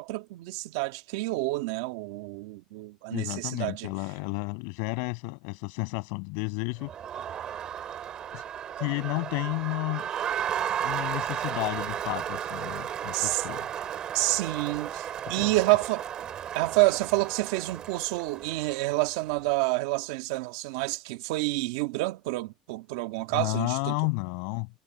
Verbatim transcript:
própria publicidade criou, né, o, o- a Exatamente. necessidade. Ela, ela gera essa, essa sensação de desejo que não tem uma, uma necessidade de fato, assim, acontecer. Sim. E, Então, Rafa, Rafael, você falou que você fez um curso em, relacionado a relações internacionais, que foi em Rio Branco, por, por, por algum acaso, o não, Instituto? não.